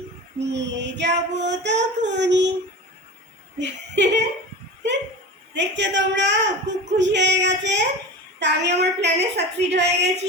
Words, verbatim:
নিয়ে যাব তখনই। দেখছো তোমরা, খুব খুশি হয়ে গেছে। তা আমি আমার প্ল্যানে সাকসিড হয়ে গেছি।